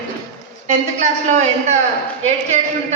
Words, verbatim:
tenth క్లాస్లో ఎంత eight చేసి